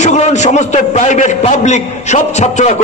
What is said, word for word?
সমস্ত private public সব ছাত্ররা